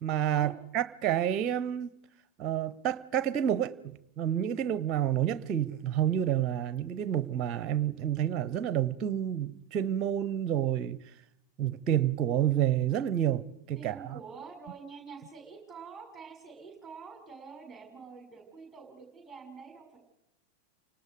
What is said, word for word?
mà các cái um, ờ, tất các cái tiết mục ấy, ừm, những cái tiết mục nào nổi nhất thì hầu như đều là những cái tiết mục mà em em thấy là rất là đầu tư chuyên môn rồi, tiền của về rất là nhiều, kể cả Tiền của rồi nhà nhạc sĩ có, ca sĩ có, trời ơi, để mời để quy tụ được cái dàn đấy đâu phải